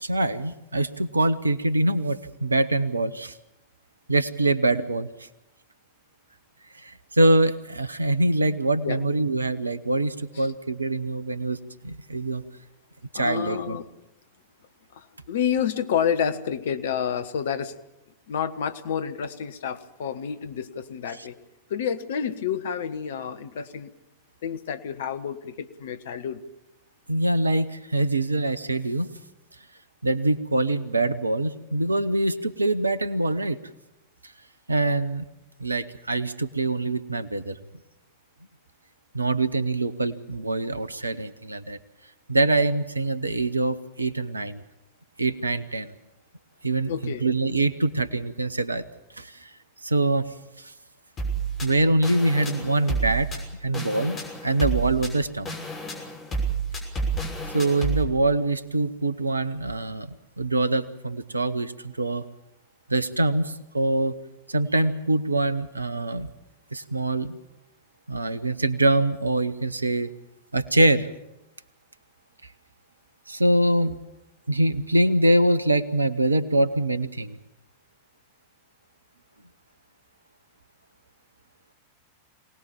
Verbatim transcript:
Child, I used to call cricket, you know what? Bat and ball. Let's play bat ball. So, uh, any like what Yeah. memory you have? Like what you used to call cricket in your when you was you know, child like that? Uh, we used to call it as cricket, uh, so that is not much more interesting stuff for me to discuss in that way. Could you explain if you have any uh, interesting things that you have about cricket from your childhood? Yeah, like as usual, I said you that we call it bat ball because we used to play with bat and ball, right? And like I used to play only with my brother, not with any local boys outside, anything like that. That I am saying at the age of eight and nine, eight, nine, ten, even Okay. including eight to thirteen, you can say that. So where only we had one bat and ball, and the wall was a stump. So in the wall we used to put one uh, draw the from the chalk. We used to draw the stumps, or sometimes put one uh, small, uh, you can say drum, or you can say a chair. So he playing there was like my brother taught me many things.